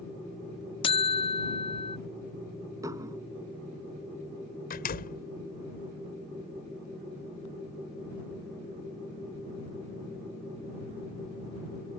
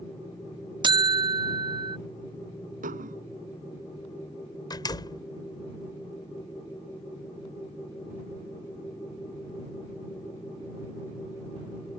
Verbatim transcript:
(no speech)